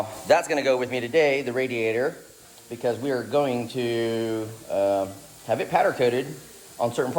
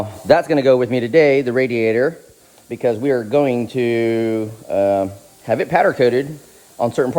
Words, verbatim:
That's going to go with me today, the radiator, because we are going to uh, have it powder coated on certain parts.